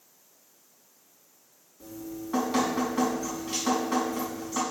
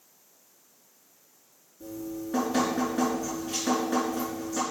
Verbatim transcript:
(no speech)